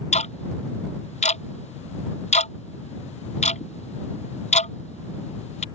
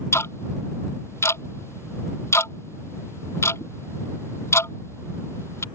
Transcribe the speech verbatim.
(no speech)